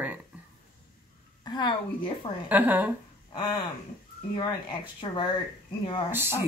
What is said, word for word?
How are we different? Uh-huh. Um, you're an extrovert. You're... She